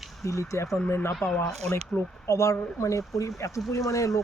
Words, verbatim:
দিল্লিতে অ্যাপয়েন্টমেন্ট না পাওয়া, অনেক লোক ওভার মানে এত পরিমাণে লোক